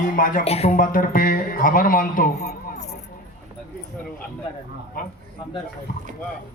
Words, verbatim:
मी माझ्या कुटुंबातर्फे आभार मानतो.